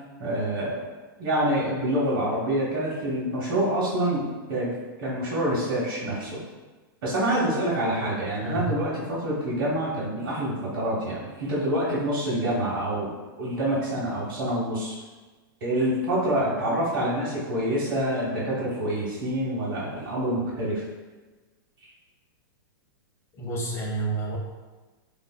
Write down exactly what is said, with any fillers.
يعني باللغه العربيه، كانت المشروع اصلا كان مشروع ريسيرش نفسه. بس انا عايز اسالك على حاجه، يعني انا دلوقتي فتره الجامعه كانت من احلى الفترات. يعني انت دلوقتي في نص الجامعه او قدامك سنه او سنه ونص، الفتره اتعرفت على ناس كويسه، دكاتره كويسين، ولا الامر مختلف؟ بص يعني هو